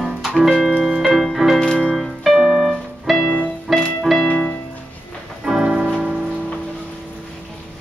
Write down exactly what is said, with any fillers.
(no speech)